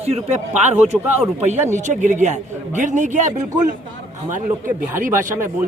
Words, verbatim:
अस्सी रुपये पार हो चुका और रुपया नीचे गिर गया है। गिर नहीं गया है, बिल्कुल हमारे लोग के बिहारी भाषा में बोल